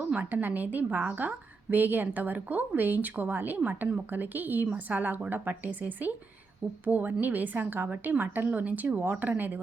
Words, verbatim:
Mutton అనేది బాగా వేగేంత వరకు వేయించుకోవాలి. మటన్ ముక్కలకి ఈ మసాలా కూడా పట్టేసేసి ఉప్పు అన్నీ వేసాం కాబట్టి మటన్లో నుంచి వాటర్ అనేది